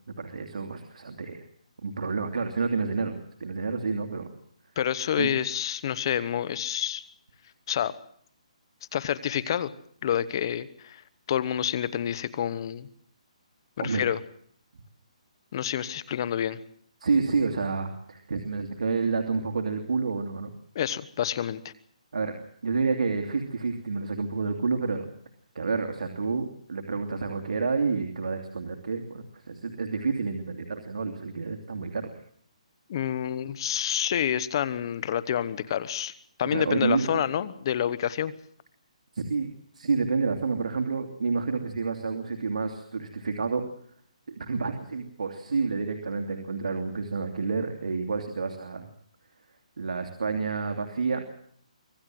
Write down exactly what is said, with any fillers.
Me parece eso bastante un problema. Claro, si no tienes dinero. Si tienes dinero, sí, ¿no? Pero... Pero eso es, no sé, es... O sea, está certificado lo de que todo el mundo se independice con... Me refiero... No sé si me estoy explicando bien. Sí, sí, o sea, que si me saqué el dato un poco del culo o no, ¿no? Eso, básicamente. A ver, yo diría que cincuenta cincuenta me lo saqué un poco del culo, pero que a ver, o sea, tú le preguntas a cualquiera y te va a responder que bueno, pues es, es difícil independizarse, ¿no? Los alquileres están muy caros. Mm, sí, están relativamente caros. También o sea, depende de la zona, ¿no? De la ubicación. Sí, sí, depende de la zona. Por ejemplo, me imagino que si vas a un sitio más turistificado, va a ser imposible directamente encontrar un piso de alquiler. E igual si te vas a la España vacía,